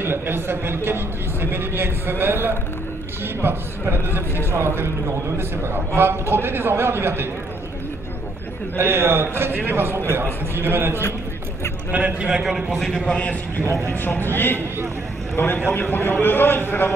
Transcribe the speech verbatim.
Elle s'appelle Kaliki, c'est bel et bien une femelle qui participe à la deuxième section à l'antenne numéro deux, mais c'est pas grave. On va me trotter désormais en liberté. Elle est euh, très tirée par son père, hein, cette fille de Manati. Manati, vainqueur du Conseil de Paris ainsi que du Grand Prix de Chantilly. Dans les premiers produits en deux ans, il fait la